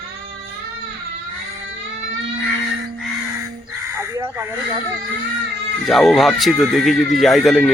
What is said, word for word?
যাবো ভাবছি তো, দেখি যদি যাই তাহলে